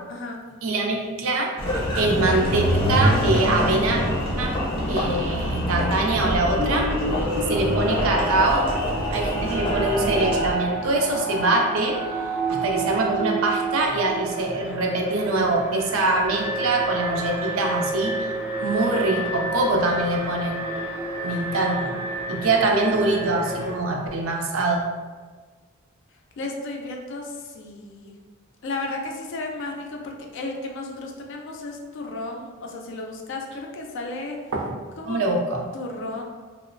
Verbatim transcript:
Ajá. Y la mezcla es manteca, eh, avena, eh, castaña o la otra. Se le pone cacao, hay gente que le pone dulce de leche también. Todo eso se bate hasta que se arma como una pasta y ahí se repite de nuevo esa mezcla con las galletitas así, muy rico. Coco también le ponen, me encanta. Y queda también durito, así como apelmazado. Le estoy viendo, sí. La verdad que sí se ve más rico porque el que nosotros tenemos es turrón. O sea, si lo buscas, creo que sale como ¿Cómo lo busco? Turrón.